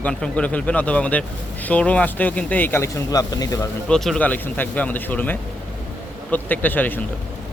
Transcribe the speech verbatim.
Confirm করে ফেলবেন, অথবা আমাদের শোরুম আসলেও কিন্তু এই কালেকশনগুলো আপনারা নিতে পারবেন। প্রচুর কালেকশন থাকবে আমাদের শোরুমে, প্রত্যেকটা শাড়ি সুন্দর।